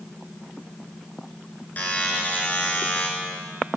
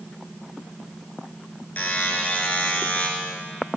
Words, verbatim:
(no speech)